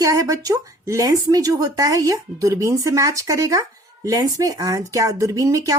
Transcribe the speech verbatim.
क्या है बच्चों, लेंस में जो होता है यह दूरबीन से मैच करेगा। लेंस में आ, क्या दूरबीन में क्या